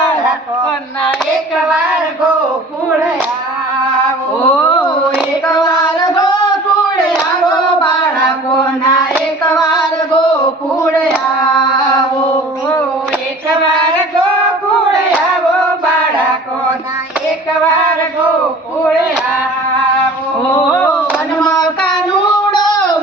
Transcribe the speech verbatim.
એક વાર ગોકુળ આવો એક વાર ગોકુળ આવો બાળકોના એક વાર ગોકુળ આવો એક વાર ગોકુળ આવો બાળકોના એક વાર ગોકુળ આવો